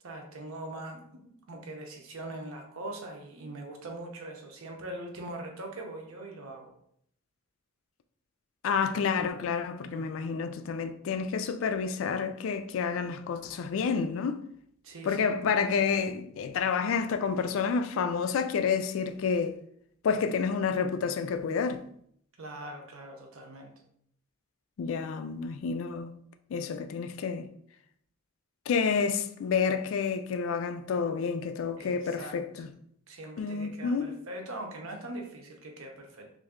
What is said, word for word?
sea, tengo más como que decisión en las cosas y, y me gusta mucho eso. Siempre el último retoque voy yo y lo hago. Ah, claro, claro, porque me imagino tú también tienes que supervisar que, que hagan las cosas bien, ¿no? Sí, Porque sí. para que eh, trabajes hasta con personas famosas quiere decir que, pues, que tienes una reputación que cuidar. Claro, claro, totalmente. Ya me imagino eso, que tienes que, que es ver que, que lo hagan todo bien, que todo quede perfecto. Exacto. Siempre tiene que quedar Ujú. perfecto, aunque no es tan difícil que quede perfecto.